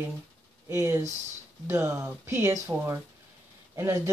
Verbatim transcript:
is the P S four, and let's do